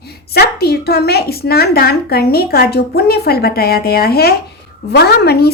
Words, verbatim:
सब तीर्थों में स्नान दान करने का जो पुण्य फल बताया गया है वह मनीष